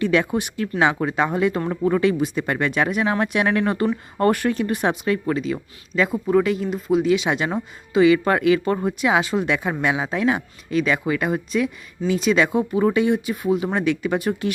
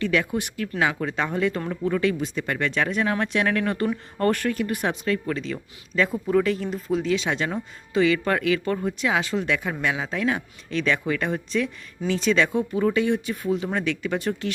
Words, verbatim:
স্ক্রিপ্টটি দেখো স্ক্রিপ্ট না করে, তাহলে তোমরা পুরোটাই বুঝতে পারবে। আর যারা যেন আমার চ্যানেলে নতুন অবশ্যই কিন্তু সাবস্ক্রাইব করে দিও। দেখো পুরোটাই কিন্তু ফুল দিয়ে সাজানো। তো এরপর এরপর হচ্ছে আসল দেখার মেলা, তাই না? এই দেখো এটা হচ্ছে নিচে, দেখো পুরোটাই হচ্ছে ফুল, তোমরা দেখতে পাচ্ছ কি